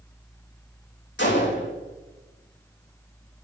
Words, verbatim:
(no speech)